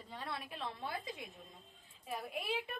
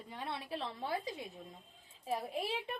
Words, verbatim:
কারণ অনেকে লম্বা হয়েছে সেই জন্য। এই একটা